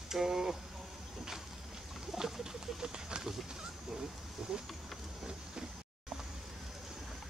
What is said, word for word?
Oh.